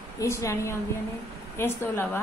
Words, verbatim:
ਇਹ ਸ਼੍ਰੇਣੀਆਂ ਆਉਂਦੀਆਂ ਨੇ। ਇਸ ਤੋਂ ਇਲਾਵਾ